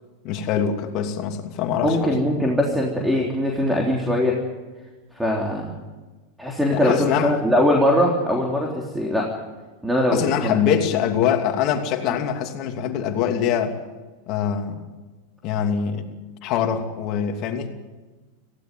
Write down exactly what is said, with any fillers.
مش حلو كقصه مثلا، فما اعرفش ممكن عنه. ممكن بس انت ايه، كمان الفيلم قديم شويه، ف تحس ان انت لو حاسس ان شفته انا لاول مره، اول مره تحس لا. انما حاسس ان لو انا ما كان. حبيتش اجواء، انا بشكل عام حاسس ان انا مش بحب الاجواء اللي هي آه يعني حاره، وفاهمني.